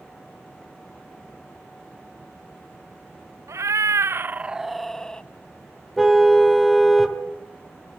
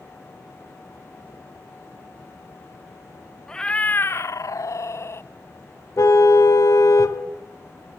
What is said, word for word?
(no speech)